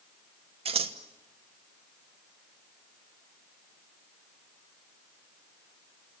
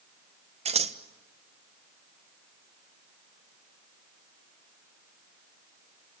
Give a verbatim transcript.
(no speech)